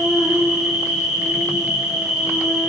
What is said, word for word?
(no speech)